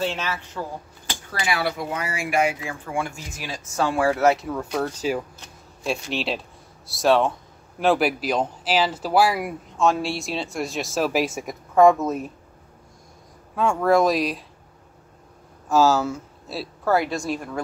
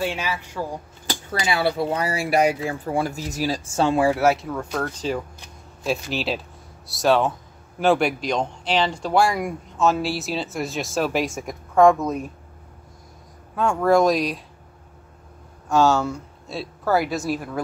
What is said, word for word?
an actual printout of a wiring diagram for one of these units somewhere that I can refer to if needed. So, no big deal. And the wiring on these units is just so basic, it's probably not really, um, it probably doesn't even really